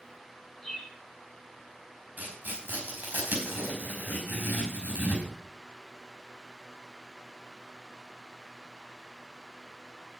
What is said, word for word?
(no speech)